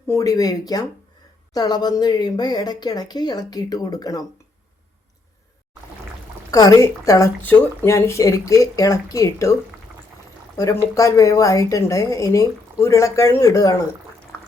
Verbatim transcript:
മൂടി വേവിക്കാം. തിള വന്ന് കഴിയുമ്പോൾ ഇടയ്ക്കിടയ്ക്ക് ഇളക്കിയിട്ട് കൊടുക്കണം. കറി തിളച്ചു. ഞാൻ ശരിക്ക് ഇളക്കിയിട്ടു. ഒരു മുക്കാൽ വേവായിട്ടുണ്ട്. ഇനി ഉരുളക്കിഴങ്ങ് ഇടുകയാണ്.